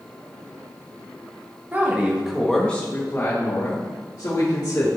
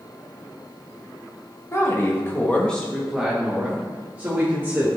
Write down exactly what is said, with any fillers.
Rowdy, of course, replied Nora, so we could sit